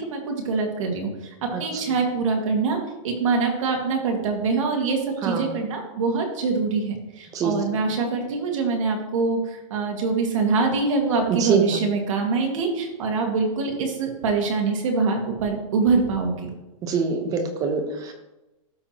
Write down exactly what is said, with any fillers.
कि मैं कुछ गलत कर रही हूँ। अपनी अच्छा। इच्छाएँ पूरा करना एक मानव का अपना कर्तव्य है और ये सब चीज़ें हाँ। करना बहुत ज़रूरी है। जी, और मैं जी। आशा करती हूँ जो मैंने आपको अ, जो भी सलाह दी है वो आपके जी भविष्य हाँ। में काम आएगी और आप बिल्कुल इस परेशानी से बाहर ऊपर उभर पाओगे। जी, बिल्कुल।